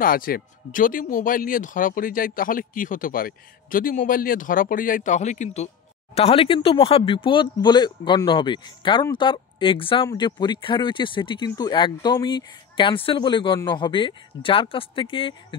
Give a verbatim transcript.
প্রশ্নটা আছে, যদি মোবাইল নিয়ে ধরা পড়ে যায় তাহলে কি হতে পারে? যদি মোবাইল নিয়ে ধরা পড়ে যায় তাহলে কিন্তু তাহলে কিন্তু মহা বিপদ বলে গণ্য হবে, কারণ তার এক্সাম যে পরীক্ষা রয়েছে সেটি কিন্তু একদমই ক্যান্সেল বলে গণ্য হবে। যার কাছ থেকে